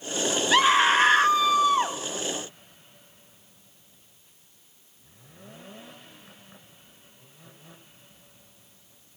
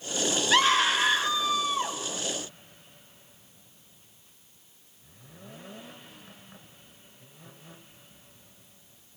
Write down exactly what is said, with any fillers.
(no speech)